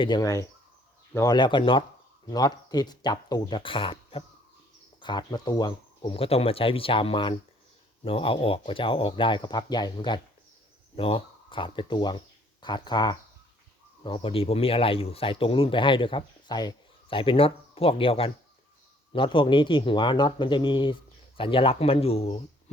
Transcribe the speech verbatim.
เป็นยังไงเนาะแล้วก็น็อตน็อตที่จับตูดขาดครับขาดมาตวงผมก็ต้องมาใช้วิชามารเนาะเอาออกก็จะเอาออกได้ก็พักใหญ่เหมือนกันเนาะขาดไปตวงขาดคาเนาะพอดีผมมีอะไรอยู่ใส่ตรงรุ่นไปให้ด้วยครับใส่ใส่เป็นน็อตพวกเดียวกันน็อตพวกนี้ที่หัวน็อตมันจะมีสัญลักษณ์มันอยู่